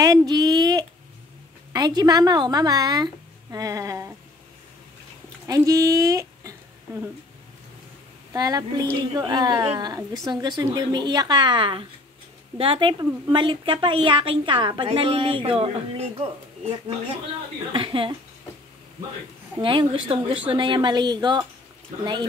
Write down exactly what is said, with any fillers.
Angie, Angie mama oh mama, uh, Angie, talapligo ah, gustong-gustong hindi umiiyak ka. Dati malit ka pa, iyakin ka pag naliligo. Pag naliligo, iyak na iyak. Ngayon gustong-gusto na niya maligo. Na